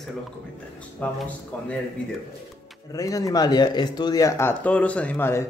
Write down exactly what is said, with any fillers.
en los comentarios. Vamos con el video. El reino Animalia estudia a todos los animales